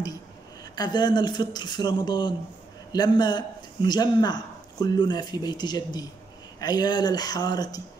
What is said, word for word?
أذان الفطر في رمضان لما نجمع كلنا في بيت جدي عيال الحارة